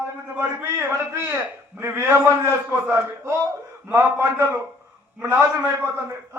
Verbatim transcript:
పడిపోయి నువ్వేమని చేసుకో సార్ మా పంటలు నాశనం అయిపోతుంది.